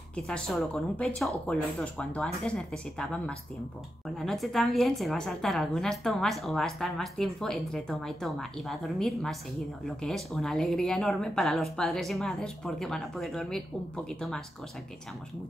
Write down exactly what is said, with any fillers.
quizás solo con un pecho o con los dos, cuando antes necesitaban más tiempo. Por la noche también se va a saltar algunas tomas o va a estar más tiempo entre toma y toma y va a dormir más seguido, lo que es una alegría enorme para los padres y madres porque van a poder dormir un poquito más, cosa que echamos mucho.